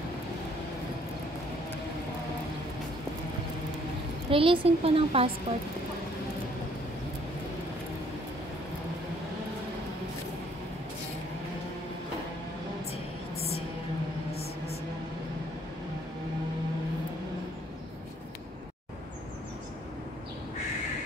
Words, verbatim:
Releasing po ng passport.